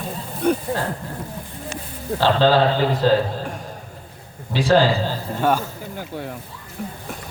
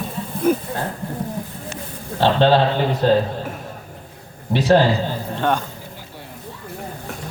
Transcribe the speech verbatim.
আপনারা হাঁটলে বিষয় বিষয়